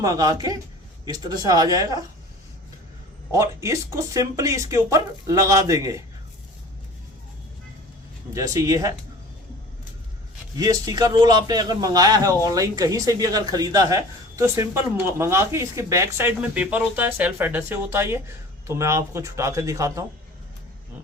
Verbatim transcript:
मंगा के इस तरह से आ जाएगा और इसको सिंपली इसके ऊपर लगा देंगे। जैसे ये है, ये स्टिकर रोल आपने अगर मंगाया है ऑनलाइन कहीं से भी अगर खरीदा है तो सिंपल मंगा के इसके बैक साइड में पेपर होता है, सेल्फ एडहेसिव होता है ये। तो मैं आपको छुटा के दिखाता हूँ।